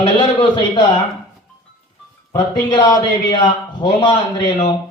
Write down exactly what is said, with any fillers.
ನಮ್ಮೆಲ್ಲರಿಗೂ ಸಹಿತ ಪ್ರತ್ಯಂಗಿರಾದೇವಿಯ ಹೋಮ ಅಂದ್ರೇನು,